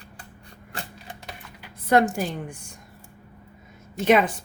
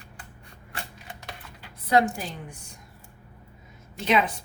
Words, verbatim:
some things you gotta